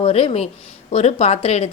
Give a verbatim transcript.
ஒரு மீ ஒரு பாத்திரம் எடுத்து